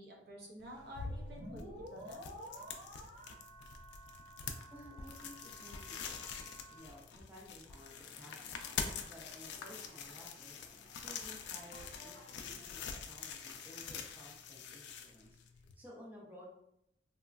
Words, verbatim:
a personal or even political aspect. Well, I think it may be, you know, depending on the context, but in the first one, roughly, changing styles of technology is a constant influence. So on a broad